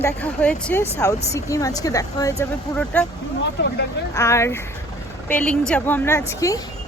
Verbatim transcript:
দেখা হয়েছে সাউথ সিকিম, আজকে দেখা হয়ে যাবে পুরোটা। আর পেলিং যাব আমরা আজকে।